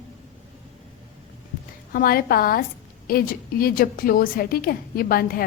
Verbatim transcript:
हमारे पास ये ज, ये जब क्लोज है, ठीक है, ये बंद है